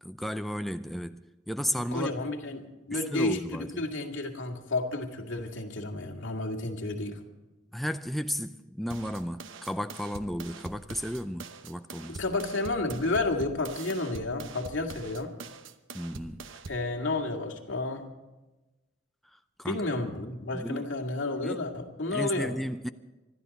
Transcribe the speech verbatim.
Galiba öyleydi, evet. Ya da sarmalar Kocaman bir tencere. Böyle üstte de olur değişik düdüklü bazen. bir tencere kanka. Farklı bir türde bir tencere ama yani. Normal bir tencere değil. Her hepsinden var ama. Kabak falan da oluyor. Kabak da seviyor mu? Kabak dolduruyor. Kabak sevmem de biber oluyor, patlıcan oluyor. Patlıcan seviyorum. Hmm. Ee, ne oluyor başka? Kanka, Bilmiyorum. Başka ne kadar neler oluyor da. Bunlar en oluyor. sevdiğim